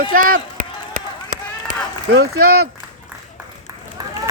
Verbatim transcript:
Tusok! Tusok!